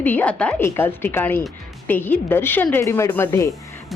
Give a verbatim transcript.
दी आता एकाच ठिकाणी, तेही दर्शन रेडीमेड मध्ये।